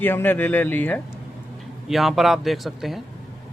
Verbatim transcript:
कि हमने रिले ली है। यहाँ पर आप देख सकते हैं